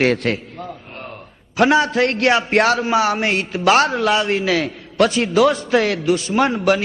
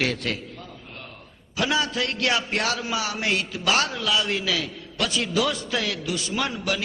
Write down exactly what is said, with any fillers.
છે. ફના થઈ ગયા પ્યારમાં અમે ઇતબાર લાવીને, પછી દોસ્ત એ દુશ્મન બની